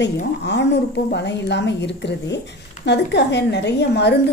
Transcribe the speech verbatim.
ஆணுறுப்பு பலம் இல்லாமல் இருக்கிறது. அதுக்காக நிறைய மருந்து